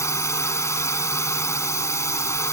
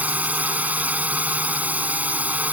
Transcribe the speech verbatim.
(no speech)